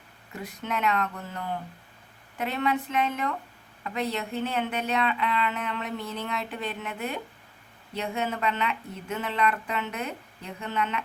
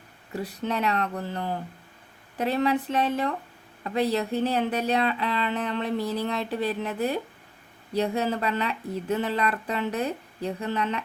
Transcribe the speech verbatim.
കൃഷ്ണനാകുന്നു. ഇത്രയും മനസ്സിലായല്ലോ. അപ്പോൾ യഹിന് എന്തെല്ലാം ആണ് നമ്മൾ മീനിങ് ആയിട്ട് വരുന്നത്? യഹ് എന്ന് പറഞ്ഞാൽ ഇത് എന്നുള്ള അർത്ഥമുണ്ട്. യഹ് എന്ന് പറഞ്ഞാൽ